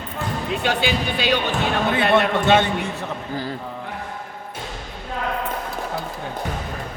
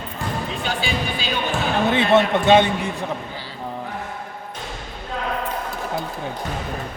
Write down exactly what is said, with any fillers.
Isasend ko sa iyo kung sino ang rebound pag galing dito sa kapila. Mm-hmm. Uh, Alfred.